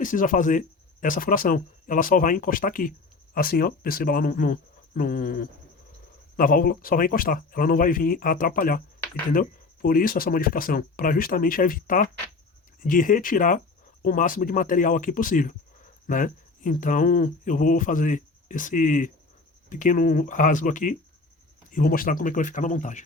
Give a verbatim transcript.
precisa fazer essa furação. Ela só vai encostar aqui. Assim, ó, perceba lá no, no, no, na válvula, só vai encostar. Ela não vai vir atrapalhar, entendeu? Por isso essa modificação, para justamente evitar de retirar o máximo de material aqui possível, né? Então eu vou fazer esse pequeno rasgo aqui e vou mostrar como é que vai ficar na montagem.